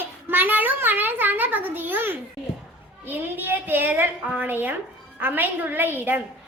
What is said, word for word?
மணலும் மணல் சார்ந்த பகுதியும். இந்திய தேர்தல் ஆணையம் அமைந்துள்ள இடம்.